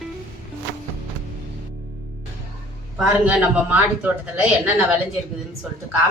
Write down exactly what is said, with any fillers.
பாருங்க நம்ம மாடி தோட்டத்துல என்னென்ன விளைஞ்சிருக்குதுன்னு சொல்லிட்டு